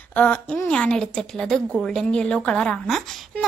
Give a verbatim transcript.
ഇനി ഞാൻ എടുത്തിട്ടുള്ളത് ഗോൾഡൻ യെല്ലോ കളറാണ്.